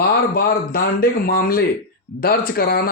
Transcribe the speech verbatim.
बार बार दांडिक मामले दर्ज कराना